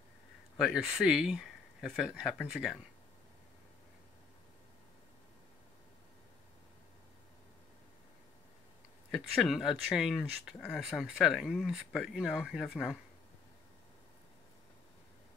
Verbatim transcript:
Let you see if it happens again. It shouldn't. I changed uh, some settings, but you know, you never know.